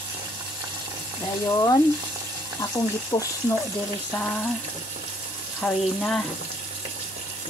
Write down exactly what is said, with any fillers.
Dayon akong gipusno diri sa harina.